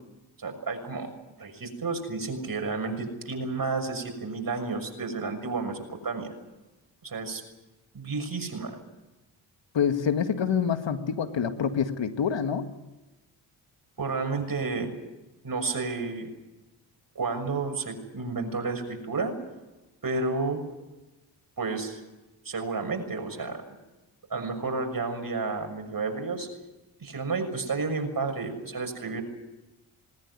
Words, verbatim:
O sea, hay como registros que dicen que realmente tiene más de siete mil años desde la antigua Mesopotamia. O sea, es viejísima. Pues en ese caso es más antigua que la propia escritura, ¿no? Pues realmente no sé cuándo se inventó la escritura, pero pues seguramente, o sea, a lo mejor ya un día medio ebrios dijeron, oye, pues estaría bien padre empezar a escribir.